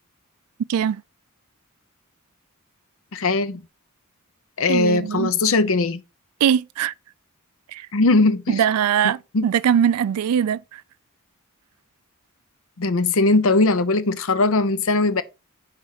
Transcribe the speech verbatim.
كام؟ تخيل. آه ايه بخمستاشر جنيه. ايه ده ده كان من قد ايه ده؟ ده من سنين طويلة، أنا بقولك متخرجة من ثانوي بقى.